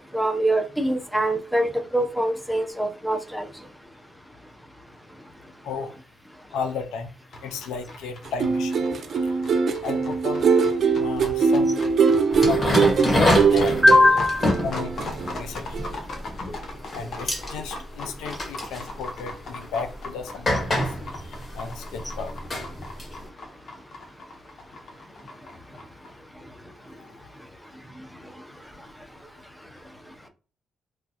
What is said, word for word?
from your teens and felt a profound sense of nostalgia. Oh, all the time. It's like a time machine. I put on uh, some familiar music recently, and it just instantly transported me back to the summer days and sketchpad.